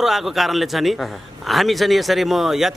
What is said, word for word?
आएको कारणले चाहिँ हामी चाहिँ यसरी म